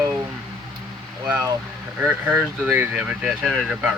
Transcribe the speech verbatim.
Oh, well, here, here's the lazy image. It sounded about